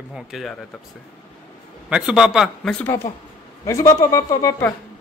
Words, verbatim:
भौंके जा रहा है तब से। मैक्सू पापा, मैक्सू पापा, मैक्सू पापा, पापा पापा